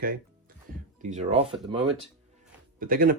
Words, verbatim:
Okay, these are off at the moment, but they're going to